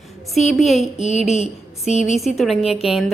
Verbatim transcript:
C B I, E D, C V C തുടങ്ങിയ കേന്ദ്ര